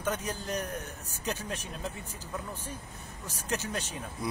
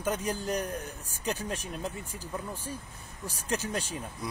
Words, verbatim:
ديال سكات الماشينه ما بين سيد البرنوسي وسكات الماشينه.